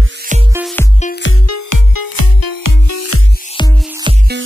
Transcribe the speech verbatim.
(no speech)